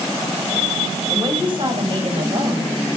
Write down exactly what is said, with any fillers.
When he saw the maid alone,